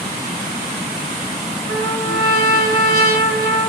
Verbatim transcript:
(no speech)